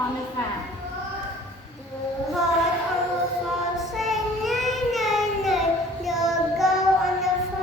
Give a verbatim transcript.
ข้อหนึ่งค่ะ